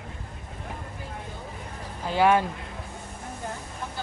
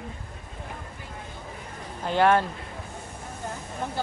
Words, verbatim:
Ayan. Mangga? Mangga